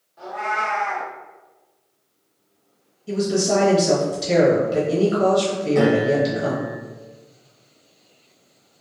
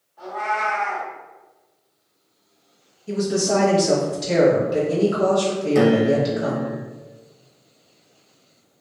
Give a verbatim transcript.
He was beside himself with terror that any cause for fear had yet to come.